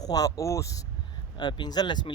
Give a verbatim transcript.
خوا اوس پنځلس